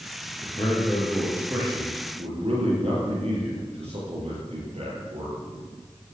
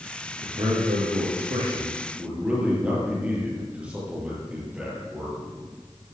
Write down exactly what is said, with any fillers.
Presidential expressions would really not be needed to supplement the exact wording.